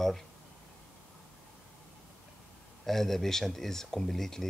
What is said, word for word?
and the patient is completely